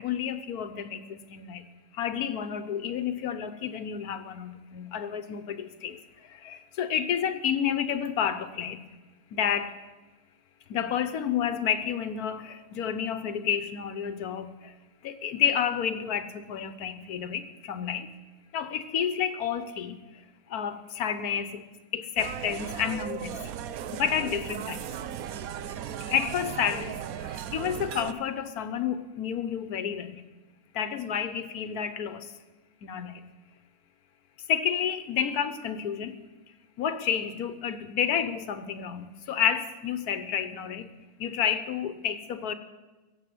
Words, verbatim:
Only a few of them exist in life. Hardly one or two. Even if you're lucky, then you'll have one or two friends. Otherwise, nobody stays. So it is an inevitable part of life that the person who has met you in the journey of education or your job, they, they are going to at some point of time fade away from life. Now it feels like all three, uh, sadness, ex- acceptance, and numbness, but at different times. At first, sadness. You miss the comfort of someone who knew you very well. That is why we feel that loss in our life. Secondly, then comes confusion. What changed? Do, uh, did I do something wrong? So, as you said right now, right? You try to text the person